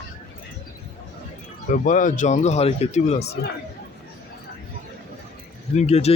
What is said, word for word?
Ve bayağı canlı, hareketli burası. Dün gece